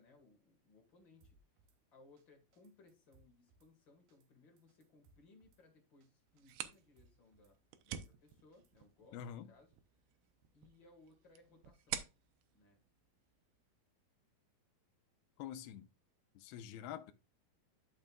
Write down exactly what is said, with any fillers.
né, o, o oponente. A outra é compressão e expansão. Então, primeiro você comprime para depois explodir na direção da, da outra pessoa, né, o golpe, uhum. no caso. E a outra é rotação, né? Como assim? Você girar?